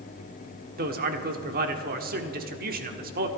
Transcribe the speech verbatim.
Those articles provided for a certain distribution of the spoils.